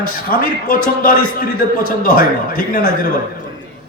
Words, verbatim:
স্বামীর পছন্দ আর স্ত্রীদের পছন্দ হয় না, ঠিক না? না, যেটা বলে